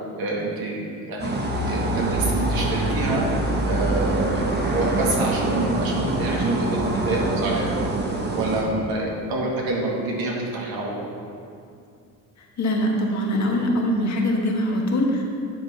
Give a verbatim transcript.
آآ أنتِ يعني الأدرس اللي اشتريتيها آآ هو بس عشان عشان عشان تقدري تبدئي توزّعي عليهم والّا م أول حاجة لمّا بتجيبيها بتفتحيها على طول؟ لا، لأ طبعًا، أنا أول أول ما الحاجة باجيبها على طول